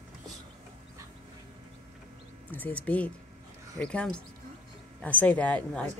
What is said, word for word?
I see it's big. Here it comes. I say that and I